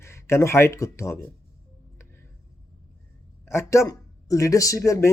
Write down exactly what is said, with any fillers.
কেন হাইড করতে হবে? একটা লিডারশিপের